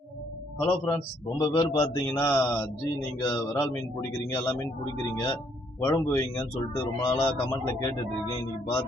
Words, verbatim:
Hello friends, ரொம்ப பேர் பார்த்தீங்கன்னா ஜி நீங்கள் விரால் மீன் பிடிக்கிறீங்க, எல்லா மீன் பிடிக்கிறீங்க, குழம்பு வைங்கன்னு சொல்லிட்டு ரொம்ப நாளாக கமெண்ட்டில் கேட்டுட்ருக்கேன். இன்றைக்கி பார்த்து